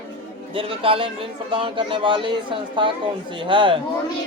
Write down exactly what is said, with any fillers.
दीर्घकालीन ऋण प्रदान करने वाली संस्था कौन सी है?